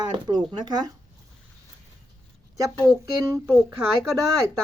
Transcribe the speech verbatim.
การปลูกนะคะจะปลูกกินปลูกขายก็ได้